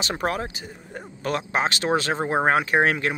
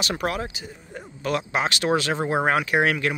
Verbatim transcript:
Awesome product. Box stores everywhere around carry them. Get them